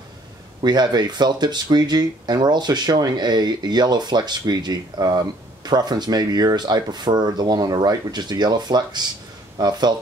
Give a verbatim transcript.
We have a felt tip squeegee, and we're also showing a yellow flex squeegee. Um, preference maybe yours. I prefer the one on the right, which is the yellow flex uh, felt